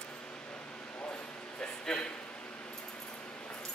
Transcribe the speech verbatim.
Yes,